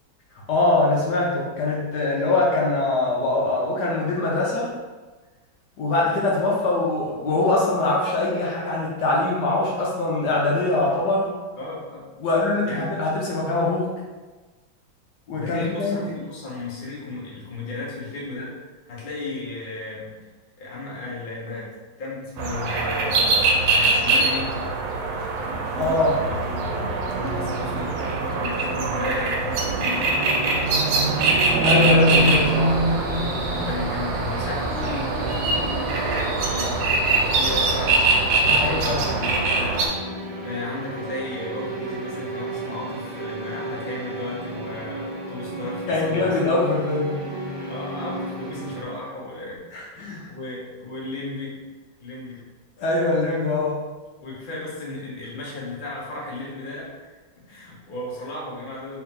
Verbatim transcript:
اه انا سمعته، كانت اللي هو كان آه، ابوه كان مدير مدرسه، وبعد كده توفى، و- وهو اصلا ما يعرفش اي حاجه عن التعليم، ما عرفش اصلا اعداديه يعتبر، وقالوا له انت هت- هتمسك مكان ابوك. وكان وهتلاقي، في بص هتيجي تاني. تبص على ممثلين الكوم... الكوميديانات في الفيلم ده، هتلاقي آه، عم ال- بتاع اسمه آه، اسمها ايه، اه الممثل اسمه اللي كان في زمان، ايوه ايوه افتكرته اه. ده كان كان مساعد فيه. ده حقيقي فعلا. آه، عندك هتلاقي برضه ممكن مثلا في واحد اسمه عاطف آه، مع احمد كامل، اللي هو كان آه، توب ستار في كان الثانويه جامد قوي في العامه. الفيلم. اه عاطف وميس مشرقه و... و... والليمبي، الليمبي. ايوه الليمبي اه. وكفايه بس ان إن المشهد بتاع فرح الليمبي ده، وابو صلاح والجماعه دول